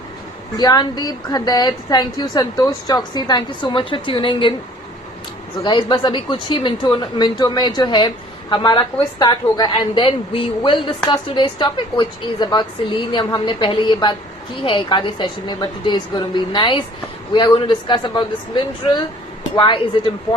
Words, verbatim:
Gyandeep खदैत, thank you. संतोष चौकसी, thank you so much for tuning in. So guys बस अभी कुछ ही मिनटों मिनटों में जो है हमारा क्विज स्टार्ट होगा and then we will discuss today's topic which is about selenium. हमने पहले ये बात की है एक आधे सेशन में, but today is going to be nice. We are going to discuss about this mineral, why is it important.